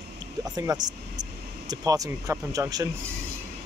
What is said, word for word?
I think that's departing Clapham Junction.